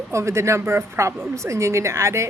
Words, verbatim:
over the number of problems, and you're going to add it